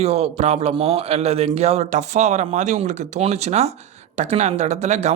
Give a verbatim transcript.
ப்ராப்ளமோ அல்லது எங்கேயாவது டஃப்பாக வர மாதிரி உங்களுக்கு தோணுச்சுன்னா டக்குன்னு அந்த இடத்துல கவனம்